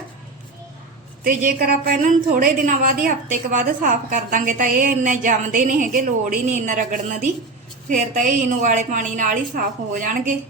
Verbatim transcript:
ਤੇ ਜੇਕਰ ਆਪਾਂ ਇਹਨਾਂ ਨੂੰ ਥੋੜੇ ਦਿਨਾਂ ਬਾਅਦ ਹੀ ਹਫ਼ਤੇ ਕ ਬਾਅਦ ਸਾਫ਼ ਕਰ ਦਾਂਗੇ ਤਾਂ ਇਹ ਇੰਨੇ ਜੰਮਦੇ ਨਹੀਂ ਹੈਗੇ, ਲੋੜ ਹੀ ਨਹੀਂ ਇੰਨਾ ਰਗੜਨ ਦੀ। ਫਿਰ ਤਾਂ ਇਹ ਇਨੋ ਵਾਲੇ ਪਾਣੀ ਨਾਲ ਹੀ ਸਾਫ਼ ਹੋ ਜਾਣਗੇ।